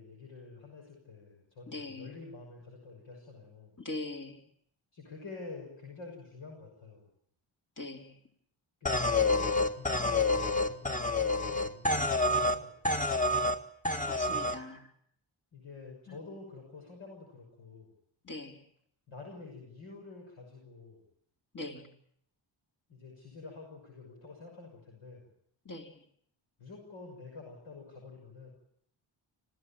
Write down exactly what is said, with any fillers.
얘기를 하나 했을 때 저한테 좀 네. 열린 마음을 가졌다고 얘기하시잖아요. 네. 혹시 그게 굉장히 좀 중요한 것 같아요. 네. 그게 맞습니다. 이게 저도 그렇고 상대방도 그렇고 네. 나름의 이제 이유를 가지고 네. 이제 지지를 하고 그게 옳다고 생각하는 걸 텐데 네. 무조건 내가 맞다고 가버리면은